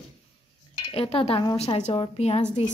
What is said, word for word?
এটা ডাঙৰ সাইজৰ পিয়াজ দিছো